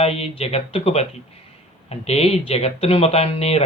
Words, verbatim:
ఈ జగత్తుకు పతి అంటే ఈ జగత్తుని మొత్తాన్ని